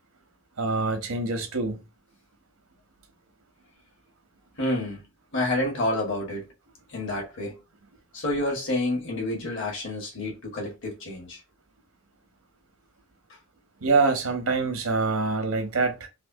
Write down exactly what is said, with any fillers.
uh, changes too. Hmm, I hadn't thought about it in that way. So you're saying individual actions lead to collective change. Yeah, sometimes uh, like that.